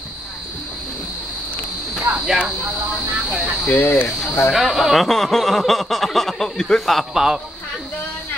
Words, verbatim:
ยังโอเคไปเอาเอาเอาเดี๋ยวเปล่าเปล่า